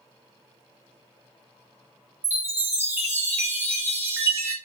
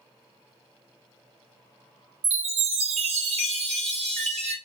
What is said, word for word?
(no speech)